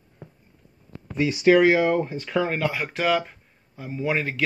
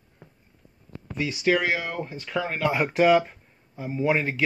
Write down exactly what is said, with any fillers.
The stereo is currently not hooked up. I'm wanting to get